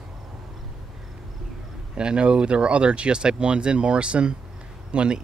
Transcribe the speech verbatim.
And I know there were other Geotype ones in Morrison when the